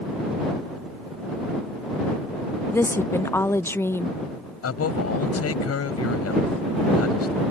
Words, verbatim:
This had been all a dream. Above all, take care of your health. That is